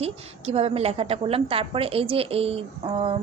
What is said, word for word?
কিভাবে আমি লেখাটা করলাম। তারপরে এই যে এই